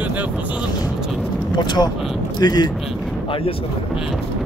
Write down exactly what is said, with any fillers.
내가 보소선도 고쳐. 고쳐? 네. 여기? 네. 아, 이어서. 네.